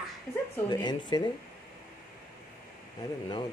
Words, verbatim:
Is that Sony? The Infinite? I didn't know